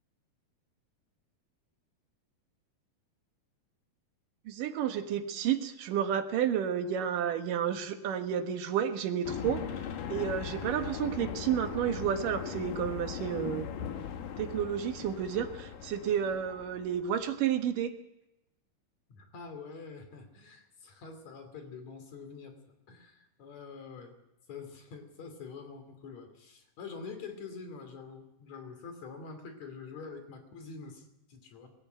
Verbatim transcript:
Tu sais, quand j'étais petite, je me rappelle, euh, il y a, il y a un jeu- un- il y a des jouets que j'aimais trop. Et euh, j'ai pas l'impression que les petits maintenant ils jouent à ça, alors que c'est quand même assez euh, technologique, si on peut dire. C'était euh, les voitures téléguidées. Ah ouais, ça, ça rappelle des bons souvenirs, ça. Ouais, ouais, ouais. Ça, c'est ça, c'est vraiment cool, ouais. Ouais, j'en ai eu quelques-unes, ouais, j'avoue. J'avoue, ça, c'est vraiment un truc que je jouais avec ma cousine aussi, tu vois.